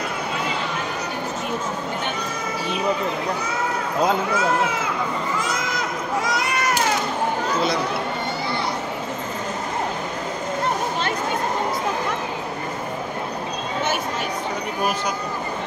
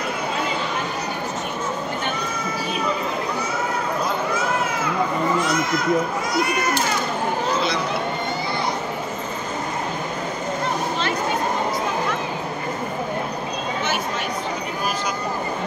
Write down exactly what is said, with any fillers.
Nice, nice.